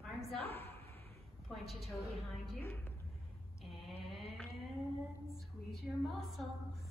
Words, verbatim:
Arms up, point your toe behind you, and squeeze your muscles.